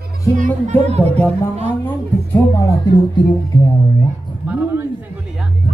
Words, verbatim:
sing mendem badha mangan bejo malah tirung-tirung galak.